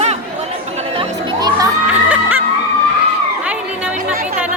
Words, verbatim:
Walang pakalaga si Tita. Ay, hindi namin makita na